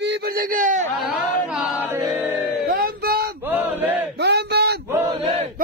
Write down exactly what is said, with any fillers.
बम बम बोले, बम बम बोले।